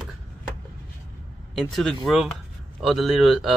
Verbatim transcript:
into the groove of the little uh